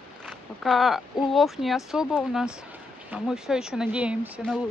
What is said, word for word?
Пока улов не особо у нас, но мы все еще надеемся на лучшее.